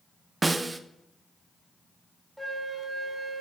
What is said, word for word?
(no speech)